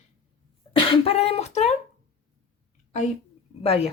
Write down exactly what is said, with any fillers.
Para demostrar, hay varias